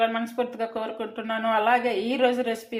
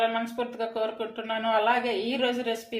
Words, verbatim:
మనస్ఫూర్తిగా కోరుకుంటున్నాను. అలాగే ఈ రోజు రెసిపీ